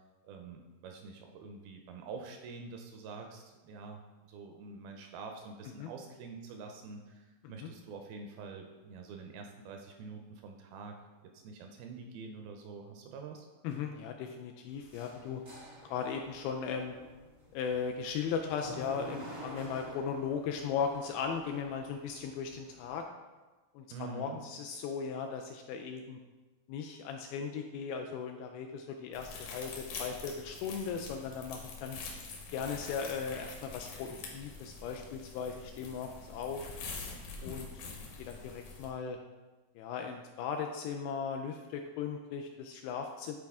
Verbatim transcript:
ähm, weiß ich nicht, auch irgendwie beim Aufstehen, dass du sagst, ja, so um meinen Schlaf so 'n bisschen Mhm. ausklingen zu lassen, Mhm. möchtest du auf jeden Fall, ja, so in den ersten dreißig Minuten vom Tag jetzt nicht ans Handy gehen oder so. Hast du da was? Mhm, ja, definitiv. Ja, wie du grade eben schon, ähm, äh, geschildert hast, ja, ähm, fangen wir mal chronologisch morgens an, gehen wir mal so 'n bisschen durch den Tag. Und zwar morgens Mhm. ist es so, ja, dass ich da eben nicht ans Handy gehe, also in der Regel so die erste halbe, dreiviertel Stunde, sondern da mache ich dann gerne sehr äh, erst mal was Produktives. Beispielsweise, ich stehe morgens auf und gehe dann direkt mal, ja, ins Badezimmer, lüfte gründlich das Schlafzi